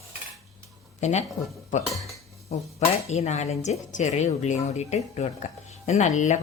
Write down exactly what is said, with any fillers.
പിന്നെ ഉപ്പ് ഉപ്പ് ഈ നാലഞ്ച് ചെറിയ ഉള്ളിയും കൂടിയിട്ട് ഇട്ട് കൊടുക്കാം. ഇത് നല്ല